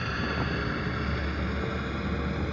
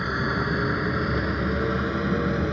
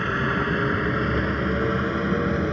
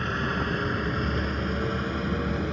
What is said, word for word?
(no speech)